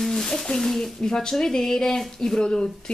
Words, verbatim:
e quindi vi faccio vedere i prodotti.